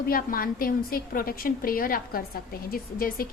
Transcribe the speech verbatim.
भी आप मानते हैं उनसे एक प्रोटेक्शन प्रेयर आप कर सकते हैं, जिस जैसे कि